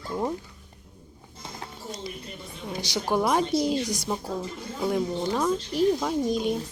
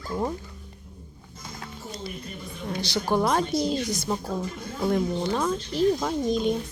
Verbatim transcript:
молоко. Шоколадні зі смаком лимона і ванілі.